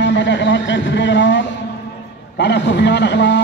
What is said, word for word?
अखलाक कैसे जनाब काला सुफियान अखलाक